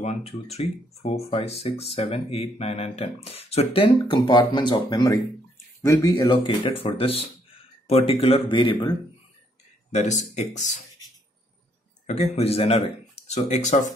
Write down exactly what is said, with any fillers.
one, two, three, four, five, six, seven, eight, nine and ten. So ten compartments of memory will be allocated for this particular variable, that is x, okay, which is an array. So x of